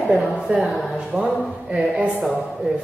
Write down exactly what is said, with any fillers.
Ebben a felállásban ezt a